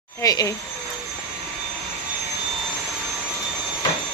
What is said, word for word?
Hey, hey.